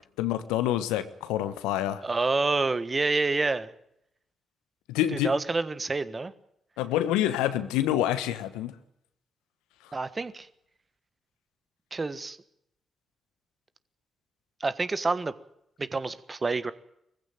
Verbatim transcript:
the McDonald's that caught on fire. Oh yeah, yeah, yeah. Did, Dude, did, that was kind of insane, no? Uh, what what even happened? Do you know what actually happened? I think, cause I think it's on the McDonald's playground.